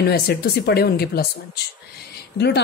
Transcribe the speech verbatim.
Acid ਤੁਸੀਂ ਪੜ੍ਹੇ ਹੋਣਗੇ ਪਲੱਸ ਵਨ ਚ।